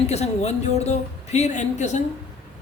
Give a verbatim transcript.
के संग वन जोड़ दो, फिर n के संग